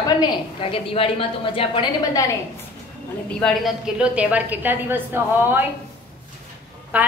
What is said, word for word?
આપણને કારણ કે દિવાળીમાં તો મજા પડે ને બધાને. અને દિવાળીનો કેટલો તહેવાર કેટલા દિવસનો હોય?